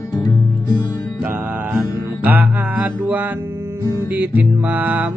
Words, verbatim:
tan kaduan di din